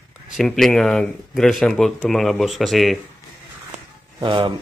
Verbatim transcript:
simpleng uh, girls lang po ito mga boss kasi uh,